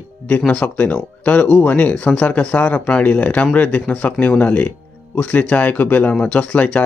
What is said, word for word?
देख्न सक्दैनौ, तर ऊ भने संसारका सारा प्राणीलाई राम्ररी देख्न सक्ने हुनाले उसले चाहेको बेलामा जसलाई चाहे